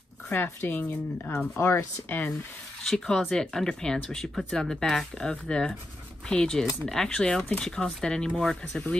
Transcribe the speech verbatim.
crafting and um, art, and she calls it underpants, where she puts it on the back of the pages. And actually I don't think she calls it that anymore, because I believe